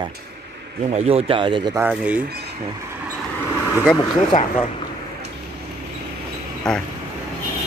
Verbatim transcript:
Nhưng mà vô chợ thì người ta nghĩ chỉ có một số sạp thôi. À